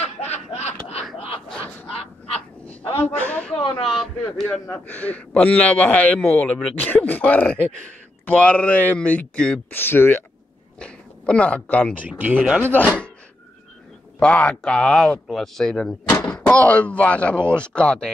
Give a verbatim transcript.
Älä kokonaan tyhjennästi. Pannaan vähän emolle pare, paremmin kypsyä. Pannaan kansi kiinni. Annetaan paakkaa autua siinä. Oi vaan sä muskaa teet.